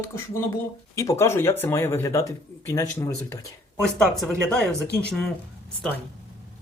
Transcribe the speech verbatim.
щоб воно було. І покажу, як це має виглядати в кінечному результаті. Ось так це виглядає в закінченому стані.